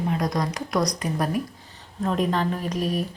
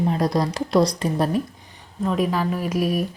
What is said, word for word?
ಮಾಡೋದು ಅಂತ ತೋರಿಸ್ತೀನಿ ಬನ್ನಿ. ನೋಡಿ, ನಾನು ಇಲ್ಲಿ